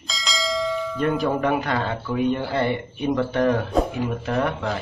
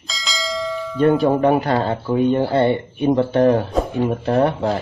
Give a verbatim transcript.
dương trong đăng thả cuối dương ai inverter inverter và